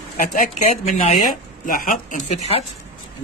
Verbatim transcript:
اتاكد من هي لاحظ انفتحت